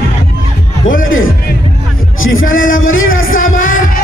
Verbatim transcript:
Hold it. She fell in love with you, man.